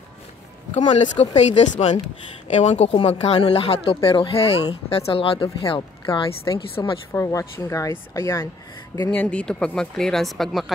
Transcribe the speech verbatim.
Come on, let's go pay this one. Ewan ko kung magkano lahat to, pero hey, that's a lot of help, guys. Thank you so much for watching, guys. Ayan, ganyan dito pag mag-clearance, pag maka